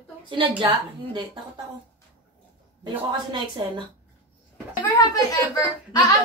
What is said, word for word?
Sinadya? Hindi. Takot ako. Ayoko kasi na eksena. Never have I ever...